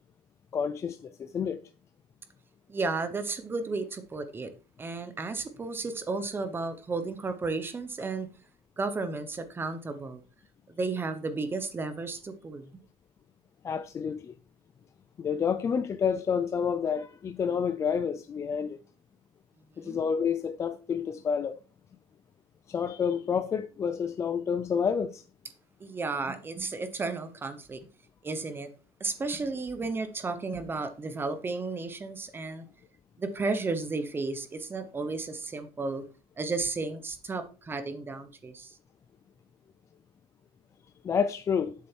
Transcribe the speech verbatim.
consciousness, isn't it? Yeah, that's a good way to put it. And I suppose it's also about holding corporations and governments accountable. They have the biggest levers to pull. Absolutely. The documentary touched on some of the economic drivers behind it, which is always a tough pill to swallow. Short term profit versus long term survivals. Yeah, it's the eternal conflict, isn't it? Especially when you're talking about developing nations and the pressures they face. It's not always as simple as just saying stop cutting down trees. That's true.